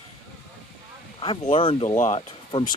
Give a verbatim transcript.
I've learned a lot from